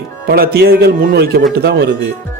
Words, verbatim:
பல தியரிகள் முன்வைக்கப்பட்டு தான் வருது.